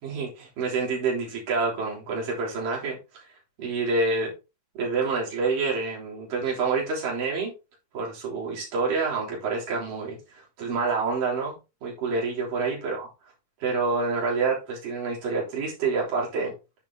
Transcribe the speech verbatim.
Me sentí identificado con con ese personaje. Y de de Demon Slayer, em, pues mi favorito es Anemi, por su historia, aunque parezca muy, pues, mala onda, ¿no? Muy culerillo por ahí, pero pero en realidad, pues, tiene una historia triste y aparte